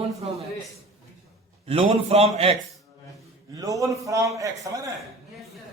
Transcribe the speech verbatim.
Loan from x, loan from x, loan from x समझ रहे हैं।